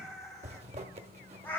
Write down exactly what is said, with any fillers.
(no speech)